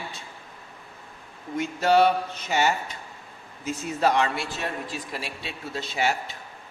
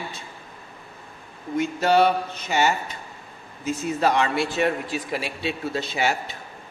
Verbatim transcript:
with the shaft. This is the armature which is connected to the shaft.